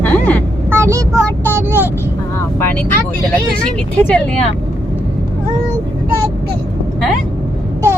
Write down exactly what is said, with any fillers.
ਹੈ ਪਾਣੀ ਬੋਤਲ ਹਾਂ ਪਾਣੀ ਦੀ ਬੋਤਲ ਤੁਸੀਂ ਕਿੱਥੇ ਚੱਲੇ ਆ ਹੈ